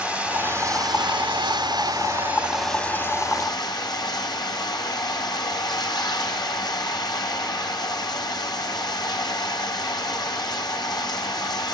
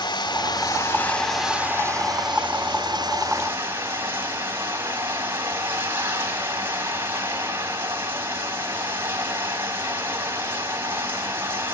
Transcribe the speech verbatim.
(no speech)